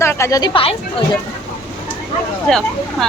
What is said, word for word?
দরকার যদি পাই ওই জন্য যাও। হ্যাঁ